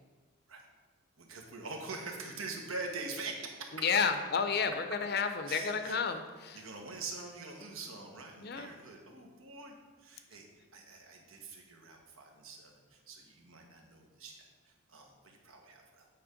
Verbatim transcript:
Because we're all gonna have good days and bad days, man. Yeah. Oh, yeah, we're gonna have them. They're gonna come. You're gonna win some, you're gonna lose some, right? Yeah. Parenthood. Oh boy. Hey, I, I, I did figure out five and seven, so you might not know this yet. Um, but you probably have heard.